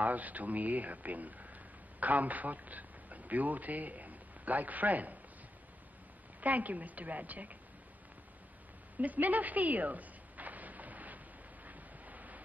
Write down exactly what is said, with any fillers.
Ours to me have been comfort and beauty and like friends. Thank you, Mister Radchek. Miss Minna Fields.